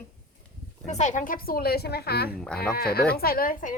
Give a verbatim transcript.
คือใส่ทั้งแคปซูลเลยใช่ไหมคะอืมอ่าน้องใส่เลยน้องใส่เลยใส่